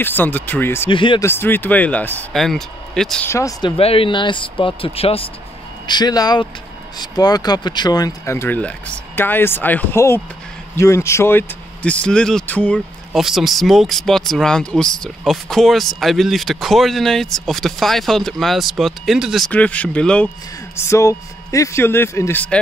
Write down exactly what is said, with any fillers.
leaves on the trees. You hear the street wailers, and it's just a very nice spot to just chill out, spark up a joint and relax. Guys, I hope you enjoyed this little tour of some smoke spots around Uster. Of course, I will leave the coordinates of the five hundred mile spot in the description below, so if you live in this area